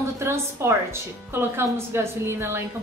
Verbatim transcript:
do transporte. Colocamos gasolina lá em Campo